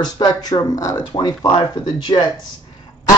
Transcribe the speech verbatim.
spectrum out of twenty-five for the Jets.